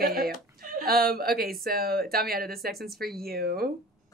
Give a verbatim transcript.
yeah, yeah, yeah. Um, okay, so Damiano, this next one's for you.